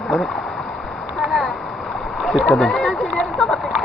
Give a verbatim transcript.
Dali. Sit ka dun.